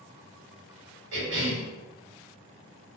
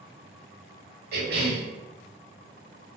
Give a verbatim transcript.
(no speech)